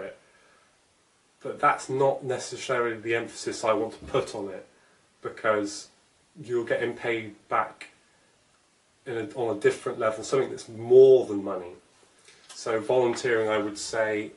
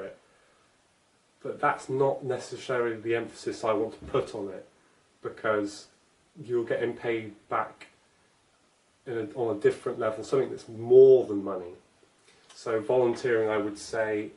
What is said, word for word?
it. But that's not necessarily the emphasis I want to put on it, because you're getting paid back in a, on a different level, something that's more than money. So volunteering, I would say,